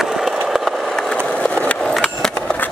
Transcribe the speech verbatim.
(no speech)